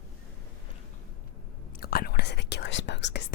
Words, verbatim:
I don't want to say the killer smokes because